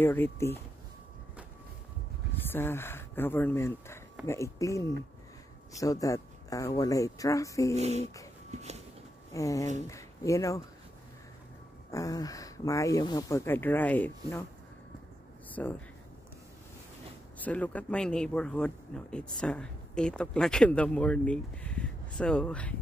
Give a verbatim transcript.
priority sa government nga i-clean so that uh, walay traffic and you know uh, maayo nga pagka-drive, no? So so look at my neighborhood, no? It's uh, eight o'clock in the morning, so